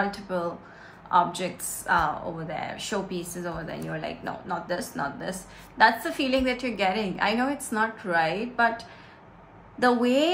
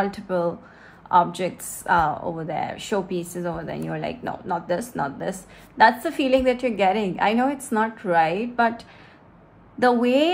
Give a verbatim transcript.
multiple objects uh, over there, showpieces over there, and you're like, no, not this, not this. That's the feeling that you're getting. I know it's not right, but the way